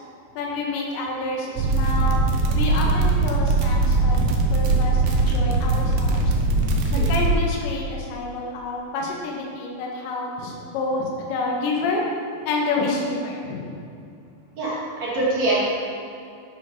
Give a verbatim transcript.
When we make others smile, we often feel a sense of purpose and joy ourselves. The kindness creates a cycle of positivity that helps both the giver and the receiver. Yeah, I totally agree.